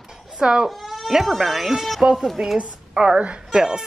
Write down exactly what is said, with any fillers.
So, never mind. Both of these are bills.